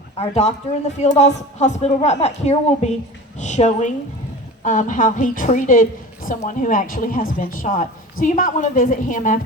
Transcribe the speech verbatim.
Our doctor in the field hospital right back here will be showing um, how he treated someone who actually has been shot. So you might want to visit him after